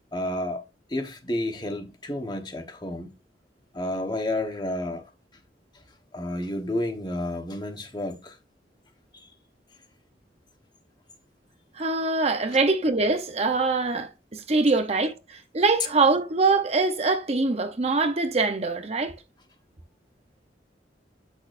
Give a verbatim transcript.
Uh, if they help too much at home, uh, why are uh, uh, you doing uh, women's work? Uh, ridiculous uh, stereotypes like housework is a teamwork, not the gender, right?